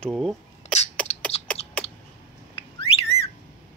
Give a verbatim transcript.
two